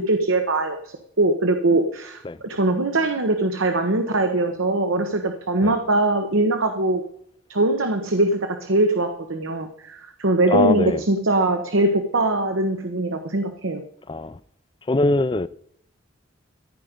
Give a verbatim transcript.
들 기회가 아예 없었고, 그리고 네. 저는 혼자 있는 게 좀 잘 맞는 타입이어서 어렸을 때부터 엄마 아빠 일 나가고 저 혼자만 집에 있을 때가 제일 좋았거든요. 저는 아, 외동인 게 네. 진짜 제일 복 받은 부분이라고 생각해요. 아, 저는